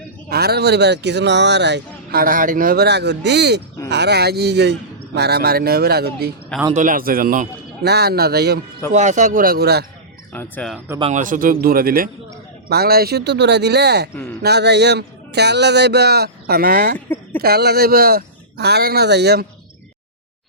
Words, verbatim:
আর পরিবার কিছু নয় আর হাড়াহাড়ি নয় বের আগর দি আর আগি গই মারামারি নয় বের আগর দি এখন তোলে আসছে জানো না না যাই কুয়াশা গুড়া গুড়া আচ্ছা তো বাংলাদেশ তো দূরে দিলে বাংলাদেশ তো দূরে দিলে না যাইম খেলা যাইবা আনা খেলা যাইবা আর না যাইম